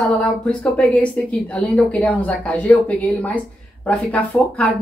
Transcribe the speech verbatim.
Por isso que eu peguei esse daqui, além de eu querer usar K G, eu peguei ele mais pra ficar focado